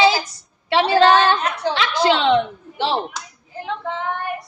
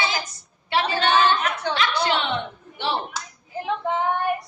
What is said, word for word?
Lights, camera, action! Go! Hello guys!